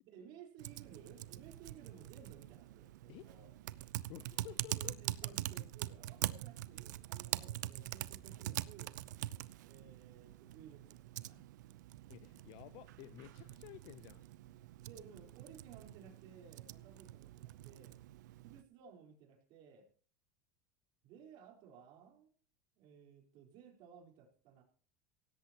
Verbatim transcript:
やば、え、めちゃくちゃ見てんじゃん。で、でもオレンジは見てなくて、サンダーボルトも見てなくて、フルスノアも見てなくて、で、あとは、えーっと、ゼータは見たっつったな。